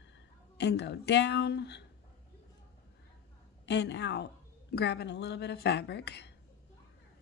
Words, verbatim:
and go down and out, grabbing a little bit of fabric.